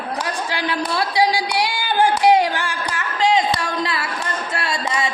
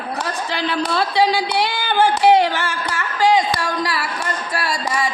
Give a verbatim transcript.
કષ્ટન મોચન દેવ કેવા કાપે સૌના કષ્ટ